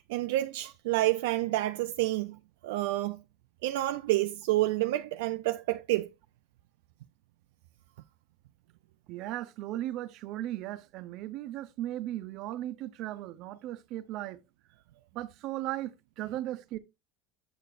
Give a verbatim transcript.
enrich life, and that's a saying uh, in on place. So limit and perspective. Yeah, slowly but surely, yes. And maybe, just maybe, we all need to travel, not to escape life, but so life doesn't escape.